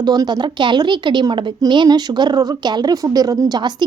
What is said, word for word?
ಅದು ಅಂತಂದ್ರೆ ಕ್ಯಾಲರಿ ಕಡಿಮೆ ಮಾಡ್ಬೇಕು. ಮೇನ್ ಶುಗರ್ ಇರೋರು ಕ್ಯಾಲರಿ ಫುಡ್ ಇರೋದನ್ನ ಜಾಸ್ತಿ